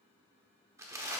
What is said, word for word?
(no speech)